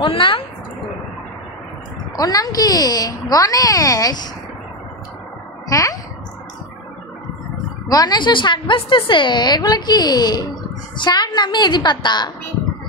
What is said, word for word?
ওর নাম ওর নাম কি? গণেশ। হ্যাঁ, গণেশ ও শাক বাজতেছে। এগুলো কি শাক না মেহেদি পাতা?